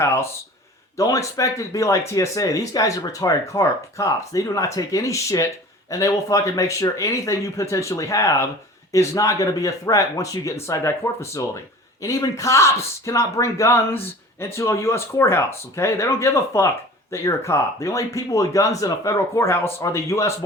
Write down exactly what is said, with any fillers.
house. Don't expect it to be like T S A. These guys are retired car cops. They do not take any shit, and they will fucking make sure anything you potentially have is not going to be a threat once you get inside that court facility. And even cops cannot bring guns into a U S courthouse, okay? They don't give a fuck that you're a cop. The only people with guns in a federal courthouse are the U S